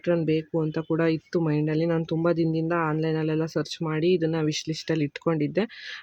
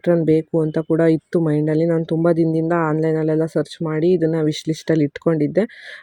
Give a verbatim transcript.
Pattern ಬೇಕು ಅಂತ ಕೂಡ ಇತ್ತು ಮೈಂಡಲ್ಲಿ. ನಾನು ತುಂಬ ದಿನದಿಂದ ಆನ್ಲೈನಲ್ಲೆಲ್ಲ ಸರ್ಚ್ ಮಾಡಿ ಇದನ್ನು ವಿಶ್ ಲಿಸ್ಟಲ್ಲಿ ಇಟ್ಕೊಂಡಿದ್ದೆ.